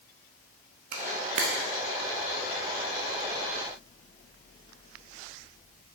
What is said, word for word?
(no speech)